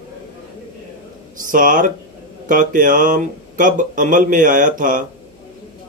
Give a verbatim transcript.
SAARC का क़याम कब अमल में आया था?